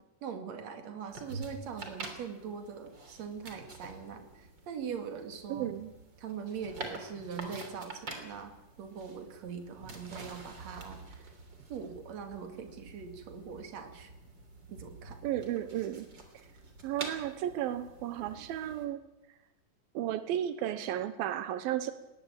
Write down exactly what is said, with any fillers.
弄回来的话，是不是会造成更多的生态灾难？但也有人说，他们灭绝是人类造成的。那如果我们可以的话，应该要把它复活，让他们可以继续存活下去。你怎么看？嗯嗯嗯。啊，这个我好像，我第一个想法好像是